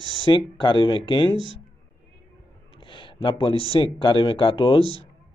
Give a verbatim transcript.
cinq quatre-vingt-quinze. N'a prend cinq quatre-vingt-quatorze.